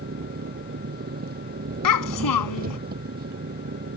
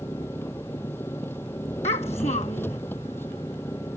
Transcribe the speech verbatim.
Up ten.